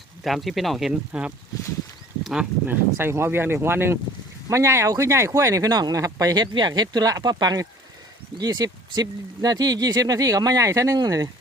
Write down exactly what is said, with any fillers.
ตามที่พี่น้องเห็นนะครับอ่ะนะใส่หัวเวียงในหัวหนึ่งมาใหญ่เอาขึ้นใหญ่ขั้วนี่พี่น้องนะครับไปเฮ็ดเวียกเฮ็ดธุระป้าปังยี่สิบสิบนาทียี่สิบนาทีกับมาใหญ่ท่านึงเลย